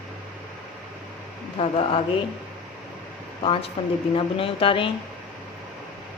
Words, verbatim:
धागा आगे पांच फंदे बिना बुनाई उतारें,